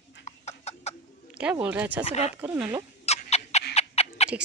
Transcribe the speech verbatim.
क्या बोल रहा है? अच्छा से बात करो ना लो।